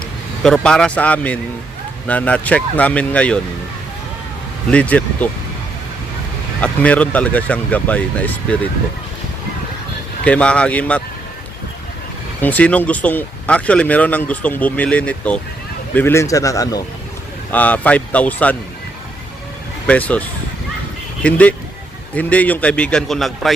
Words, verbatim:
Pero para sa amin, na na-check namin ngayon, legit to. At meron talaga siyang gabay na espiritu. Kaya mga kagimat, kung sinong gustong, actually meron nang gustong bumili nito, bibilin siya ng ano, uh, five thousand pesos. Hindi, hindi yung kaibigan ko nag-price